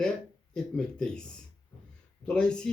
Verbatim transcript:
etmekteyiz. Dolayısıyla